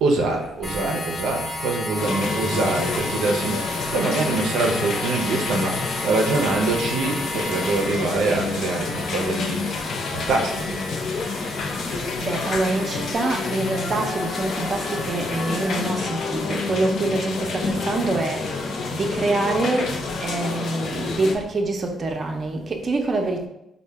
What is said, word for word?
Ousare, ousare, ousare, cosa vuol dire ousare? Perché adesso magari non sarà la soluzione giusta, ma ragionandoci potrebbero arrivare a creare qualcosa di fantastico. Allora in città in realtà soluzioni fantastiche io non ho sentito, quello che la gente sta pensando è di creare eh, dei parcheggi sotterranei, che ti dico la verità.